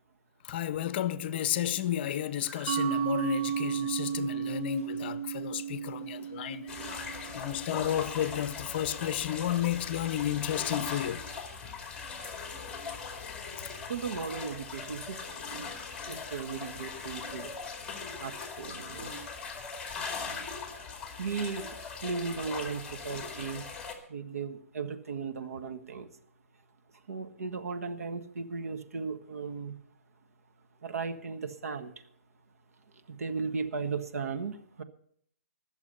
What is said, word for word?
Hi, welcome to today's session. We are here discussing the modern education system and learning with our fellow speaker on the other line. So I'll start off with the the first question. What makes learning interesting for you? So the modern education system is serving as a created platform. We live in the modern society. We live everything in the modern things. So in the olden times, people used to um, write in the sand. There will be a pile of sand.